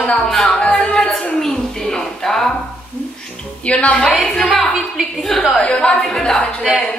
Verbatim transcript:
Nu mai țin minte. Da? Eu n-am mai numai fi plictisitor. Eu n-am fi da.